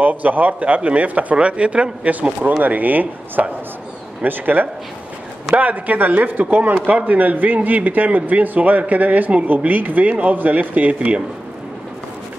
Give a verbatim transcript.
اوف ذا هارت قبل ما يفتح في الرايت اتريم اسمه كوروناري ايه ساينس. ماشي الكلام؟ بعد كده الليفت كومن كاردينال فين دي بتعمل فين صغير كده اسمه الاوبليك فين اوف ذا ليفت اتريوم.